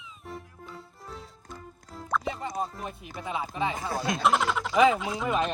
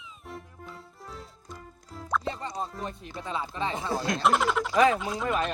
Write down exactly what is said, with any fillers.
เรียกว่าออกตัวขี่ไปตลาดก็ได้ถ้าออกอย่างเงี้ยเฮ้ยมึงไม่ไหว